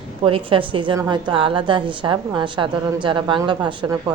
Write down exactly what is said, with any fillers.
পরীক্ষার সিজন হয়তো আলাদা হিসাব, সাধারণ যারা বাংলা ভার্সনে